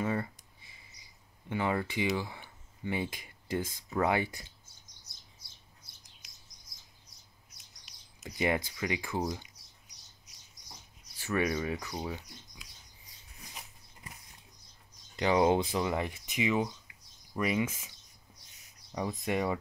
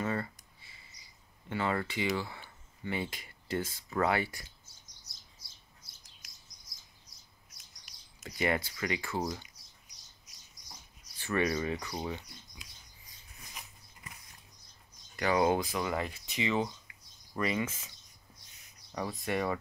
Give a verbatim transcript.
in order to make this bright. But yeah, it's pretty cool. It's really really cool. There are also like two rings, I would say, or